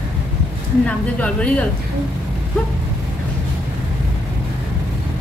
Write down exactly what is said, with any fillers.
নামতে জল বেরিয়ে গেল।